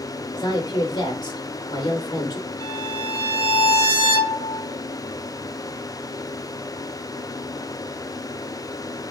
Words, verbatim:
Zai appeared vexed. My young friend...